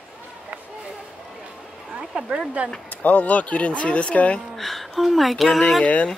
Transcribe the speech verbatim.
I like a bird done. Oh look, you didn't see this guy? Oh my god. Blending in.